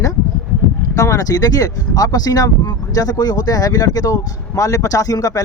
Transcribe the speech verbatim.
ना कम आना चाहिए। देखिए आपका सीना, जैसे कोई होते हैं हैवी लड़के तो मान ले पचास ही उनका पहले